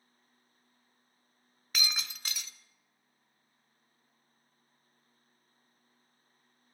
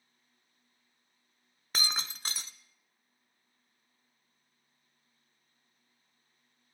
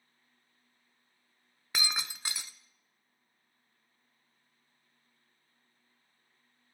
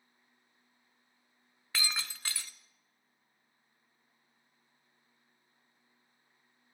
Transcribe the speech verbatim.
(no speech)